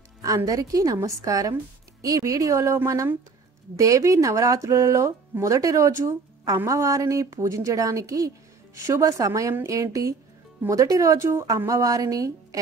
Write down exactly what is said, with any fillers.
అందరికీ నమస్కారం। ఈ వీడియోలో మనం దేవి నవరాత్రులలో మొదటి రోజు అమ్మవారిని పూజించడానికి శుభ సమయం ఏంటి, మొదటి రోజు అమ్మవారిని